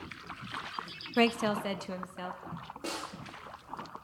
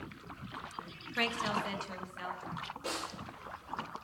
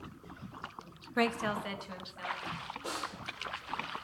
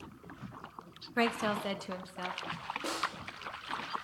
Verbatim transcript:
Greg Sale said to himself.